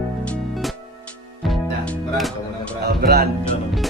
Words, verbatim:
Brand. Brand.